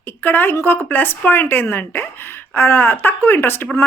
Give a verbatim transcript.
ఇక్కడ ఇంకొక plus point ఏంటంటే తక్కువ ఇంట్రెస్ట్. ఇప్పుడు